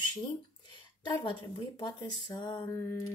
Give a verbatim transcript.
și dar va trebui poate să